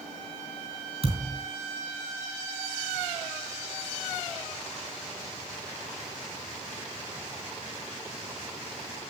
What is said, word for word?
(no speech)